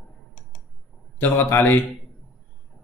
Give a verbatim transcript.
تضغط عليه.